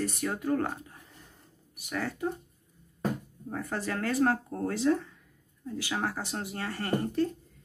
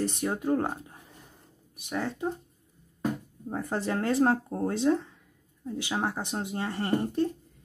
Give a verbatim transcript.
desse outro lado, certo? Vai fazer a mesma coisa, vai deixar a marcaçãozinha rente